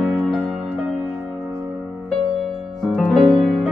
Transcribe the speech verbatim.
(no speech)